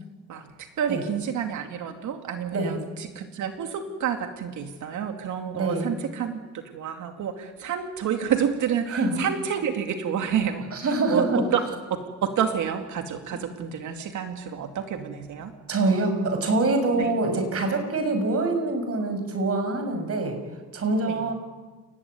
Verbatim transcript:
막 특별히 긴 네. 시간이 아니라도 아니면 그냥 네. 집 근처에 호숫가 같은 게 있어요. 그런 거 네. 산책하는 것도 좋아하고 산 저희 가족들은 산책을 되게 좋아해요. 어 어떠 어 어떠세요? 가족 가족분들이랑 시간 주로 어떻게 보내세요? 저희요? 어 네. 저희도 이제 가족끼리 모여 있는 거는 좋아하는데 네. 점점